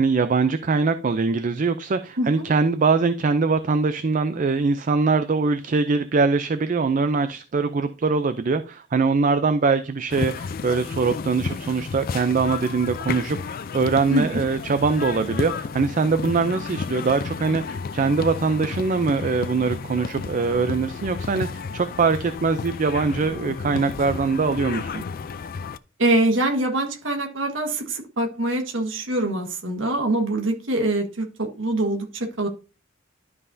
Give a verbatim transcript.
Hani, yabancı kaynak mı alıyor İngilizce yoksa, Hı hani, hı. kendi bazen kendi vatandaşından, eee, insanlar da o ülkeye gelip yerleşebiliyor. Onların açtıkları gruplar olabiliyor. Hani, onlardan belki bir şeye, böyle, sorup danışıp sonuçta kendi ana dilinde konuşup Hı öğrenme, hı. eee, çaban da olabiliyor. Hani, sende bunlar nasıl işliyor? Daha çok, hani, kendi vatandaşınla mı, eee, bunları konuşup, eee, öğrenirsin yoksa, hani, çok fark etmez deyip yabancı, eee, kaynaklardan da alıyor musun? Eee, yani, yabancı kaynaklardan sık sık bakmaya çalışıyorum aslında ama buradaki, eee, Türk topluluğu da oldukça kala